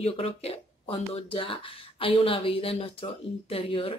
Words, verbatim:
Yo creo que cuando ya hay una vida en nuestro interior,